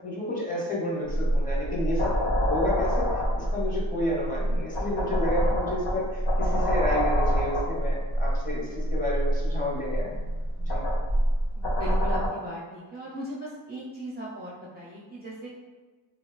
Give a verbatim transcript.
मुझ में कुछ ऐसे गुण विकसित होंगे, लेकिन ये सब होगा कैसे, इसका मुझे कोई अनुमान नहीं है। इसलिए मुझे लगा कि मुझे इस पर किसी से राय लेनी चाहिए, इसलिए मैं आपसे इस चीज़ के बारे में सुझाव लेने आया हूँ। जी। बिल्कुल, आपकी बात ठीक है और मुझे बस एक चीज़ आप और बताइए कि जैसे